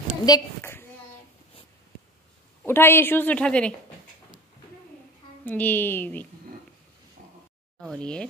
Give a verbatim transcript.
देख उठा, ये शूज उठा तेरे, ये भी, और ये